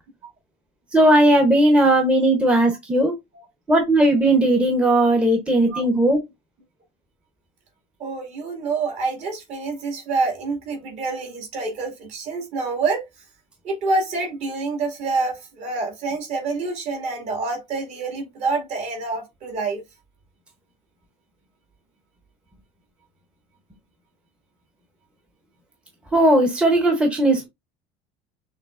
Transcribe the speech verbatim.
So I have been uh, meaning to ask you, what have you been reading uh, lately? Anything good? Oh, you know, I just finished this uh, incredible historical fictions novel. It was set during the F- F- uh, French Revolution, and the author really brought the era of to life. Oh, historical fiction is